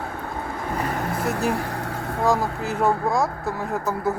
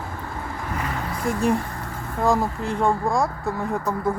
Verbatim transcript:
Сьогодні рано приїжджав брат, то ми вже там до